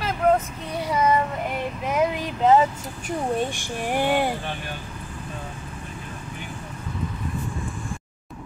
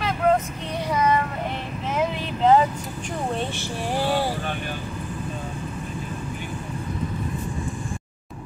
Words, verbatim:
My broski have a very bad situation.